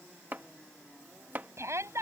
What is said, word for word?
(no speech)